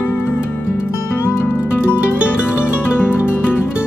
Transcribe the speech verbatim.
(no speech)